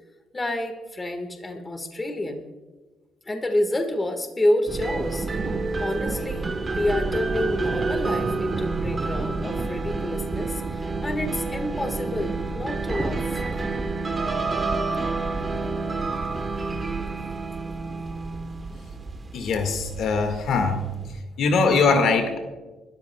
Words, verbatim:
like French and Australian. And the result was pure chaos. Honestly, we are turning normal life into a playground of ridiculousness, and it's impossible not to laugh. Yes, uh, huh. You know, you are right.